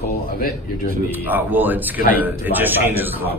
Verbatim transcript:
of it. You're doing the uh, well. It's gonna. It just changes the